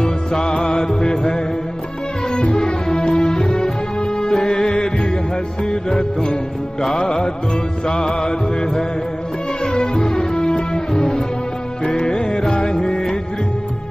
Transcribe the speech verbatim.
साथ है तेरी हसरतों का तो साथ है।